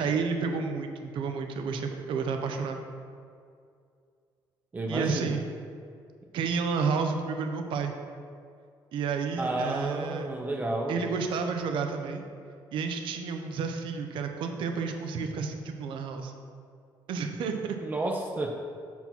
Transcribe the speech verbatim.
Aí ele me pegou muito, me pegou muito. Eu gostei, eu tava apaixonado. Eu e assim, quem ia na house comigo era meu pai. E aí, ah, é, legal. Ele gostava de jogar também. E a gente tinha um desafio, que era quanto tempo a gente conseguia ficar seguido no lan house. Nossa!